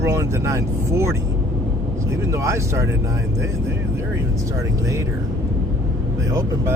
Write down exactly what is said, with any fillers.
rolling to nine forty. So even though I started at nine, they, they, they're even starting later. They open by